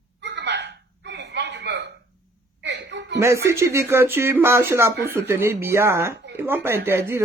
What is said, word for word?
Mais si tu dis que tu marches là pour soutenir Biya, hein, ils vont pas interdire